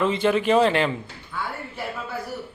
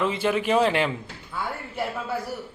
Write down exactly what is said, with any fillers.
વિચારું કેવાય ને એમ. હારે વિચાર પણ પાછું